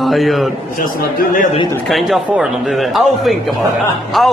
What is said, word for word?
Ja, det känns som att du leder lite. Du kan inte ha form om du är... I'll think about it. I'll